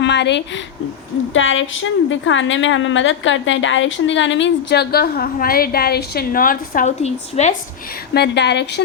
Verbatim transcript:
हमारे डायरेक्शन दिखाने में हमें मदद करते हैं। डायरेक्शन दिखाने मीन्स जगह, हमारे direction north south east west में डायरेक्शन